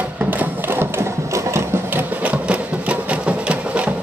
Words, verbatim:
(no speech)